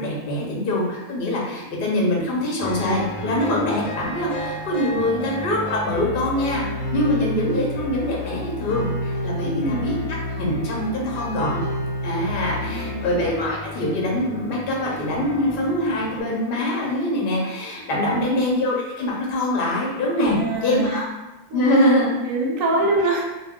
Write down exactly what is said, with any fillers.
đẹp đẽ chỉnh chu, có nghĩa là người ta nhìn mình không thấy sồ sề là nó vẫn đẹp, bạn biết không? Có nhiều người người ta rất là bự con nha, nhưng mà nhìn vẫn dễ thương, vẫn đẹp đẽ như thường, là vì người ta biết cách nhìn trong cái thon gọn. À, rồi bề ngoài ví dụ như đánh make up thì đánh phấn hai cái bên má ở dưới này nè, đậm đậm đen đen vô để cái mặt nó thon lại, đúng nè, che mà. Khói đúng không?